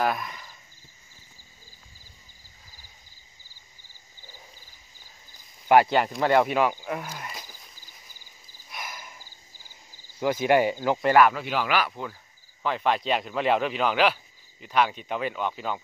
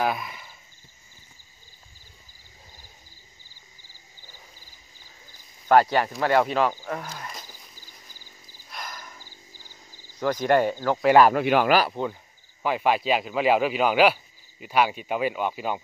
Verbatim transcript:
Ah.ป่าแจ้งขึ้นมาแล้วพี่น้องตัวสีได้นกไปลาบเนาะพี่น้องเนาะพูนห้อยฝ่าแจ้งขึ้นมาแล้วเด้อพี่น้องเด้ออยู่ทางทิศตะวันออกพี่น้อง